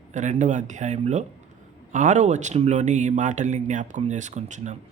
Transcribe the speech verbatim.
రెండవ అధ్యాయంలో ఆరో వచనంలోని మాటల్ని జ్ఞాపకం చేసుకుంటున్నాం.